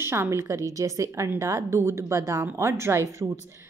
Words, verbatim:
शामिल करें, जैसे अंडा, दूध, बादाम और ड्राई फ्रूट्स।